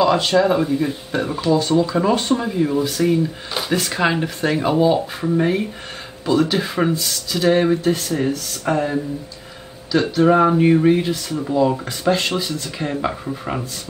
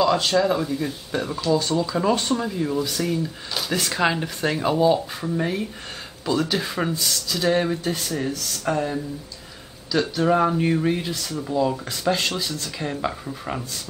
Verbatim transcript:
I'd share that with you, give a bit of a closer look. I know some of you will have seen this kind of thing a lot from me, but the difference today with this is um, that there are new readers to the blog, especially since I came back from France.